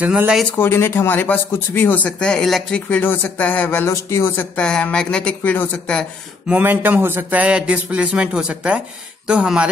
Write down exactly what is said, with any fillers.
Generalise coordinate हमारे पास कुछ भी हो सकता है, इलेक्ट्रिक फील्ड हो सकता है, वेलोसिटी हो सकता है, मैग्नेटिक फील्ड हो सकता है, मोमेंटम हो सकता है या डिस्प्लेसमेंट हो सकता है। तो हमारे